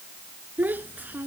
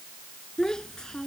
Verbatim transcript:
My